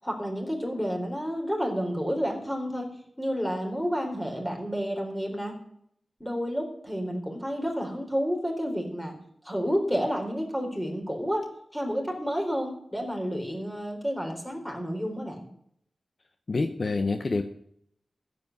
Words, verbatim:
Hoặc là những cái chủ đề mà nó rất là gần gũi với bản thân thôi, như là mối quan hệ bạn bè, đồng nghiệp nè. Đôi lúc thì mình cũng thấy rất là hứng thú với cái việc mà thử kể lại những cái câu chuyện cũ á, theo một cái cách mới hơn để mà luyện, ờ, cái, gọi là, sáng tạo nội dung á bạn. Biết về những cái điều